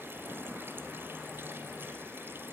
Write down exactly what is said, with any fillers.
(no speech)